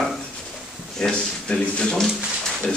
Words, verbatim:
ist der liebste Sohn.